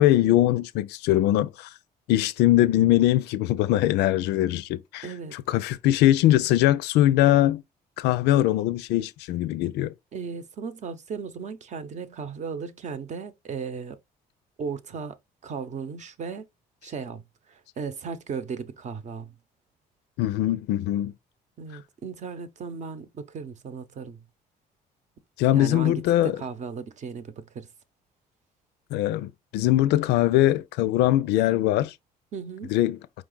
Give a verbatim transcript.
ve yoğun içmek istiyorum. Onu içtiğimde bilmeliyim ki bu bana enerji verecek. Evet. Çok hafif bir şey içince sıcak suyla kahve aromalı bir şey içmişim gibi geliyor. Ee, sana tavsiyem o zaman kendine kahve alırken de e, orta kavrulmuş ve şey al. E, sert gövdeli bir kahve al. Hı hı hı. Hı. Evet, internetten ben bakarım, sana atarım. Ya Yani bizim hangi tipte burada kahve alabileceğine bir bakarız. e, bizim burada kahve kavuran bir yer var. Hı hı. Direkt